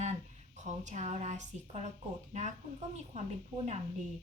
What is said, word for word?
ของชาวราศีกรกฎนะคุณก็มีความเป็นผู้นำดี